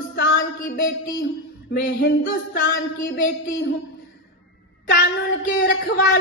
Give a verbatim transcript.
हिंदुस्तान की बेटी हूँ, मैं हिंदुस्तान की बेटी हूँ, कानून के रखवाले